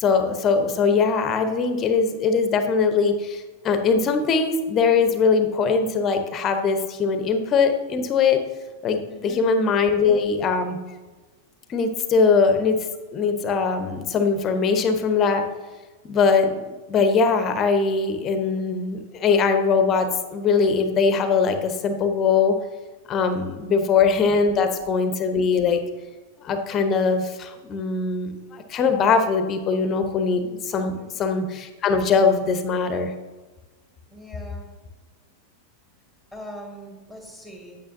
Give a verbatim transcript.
So so so yeah, I think it is it is definitely uh, in some things there is really important to like have this human input into it. Like the human mind really um, needs to needs needs um, some information from that. But but yeah, I in A I robots really, if they have a like a simple goal um, beforehand, that's going to be like a kind of um, kind of bad for the people, you know, who need some some kind of job of this matter. Yeah. Um, let's see.